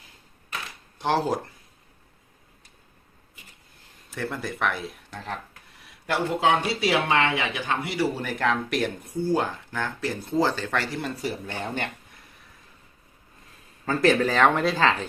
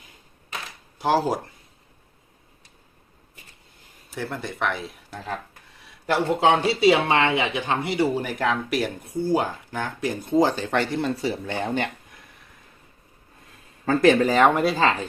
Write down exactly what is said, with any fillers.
ท่อหดเทปมันเตะไฟนะครับแต่อุปกรณ์ที่เตรียมมาอยากจะทำให้ดูในการเปลี่ยนขั้วนะเปลี่ยนขั้วสายไฟที่มันเสื่อมแล้วเนี่ยมันเปลี่ยนไปแล้วไม่ได้ถ่าย